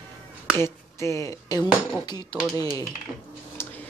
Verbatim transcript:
este es un poquito de